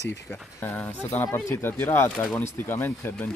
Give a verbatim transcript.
classifica. È stata una partita tirata, agonisticamente ben